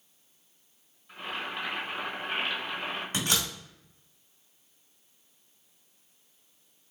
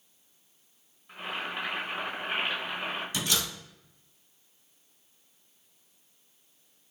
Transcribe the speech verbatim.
(no speech)